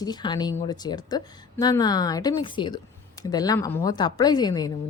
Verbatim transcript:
ഇച്ചിരി ഹണിയും കൂടെ ചേർത്ത് നന്നായിട്ട് മിക്സ് ചെയ്തു. ഇതെല്ലാം മുഖത്ത് അപ്ലൈ ചെയ്യുന്നതിന് മുന്നേ